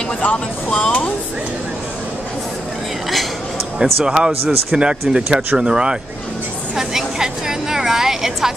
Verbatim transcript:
with all the clothes. Yeah. And so how is this connecting to Catcher in the Rye? Because in Catcher in the Rye, it talks